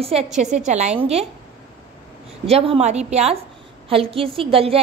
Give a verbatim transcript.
इसे अच्छे से चलाएंगे। जब हमारी प्याज हल्की सी गल जाए